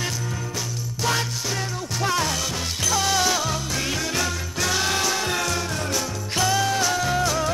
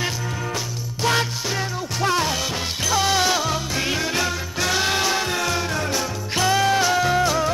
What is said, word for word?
(no speech)